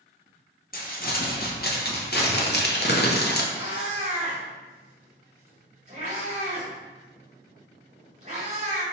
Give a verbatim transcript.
(no speech)